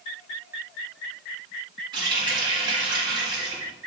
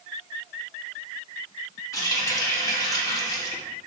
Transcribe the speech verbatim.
(no speech)